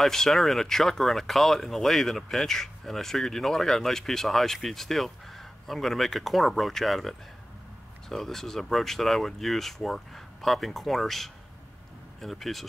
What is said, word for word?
Five center in a chuck or in a collet in a lathe in a pinch, and I figured, you know what, I got a nice piece of high-speed steel. I'm going to make a corner broach out of it. So this is a broach that I would use for popping corners in a piece of